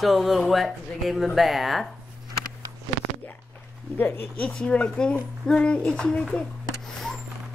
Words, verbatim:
Still a little wet because I gave him a bath. What you got? You got itchy right there? You got an itchy right there?